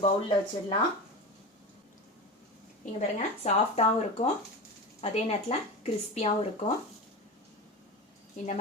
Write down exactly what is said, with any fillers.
பவுலில் வச்சிடலாம். இங்கே பாருங்க, சாஃப்டாகவும் இருக்கும், அதே நேரத்தில் கிறிஸ்பியாகவும் இருக்கும். இந்த